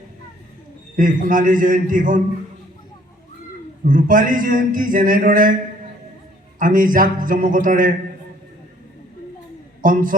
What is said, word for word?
এই সোণালী জয়ন্তীখন ৰূপালী জয়ন্তী যেনেদৰে আমি জাক জমকতাৰে অঞ্চল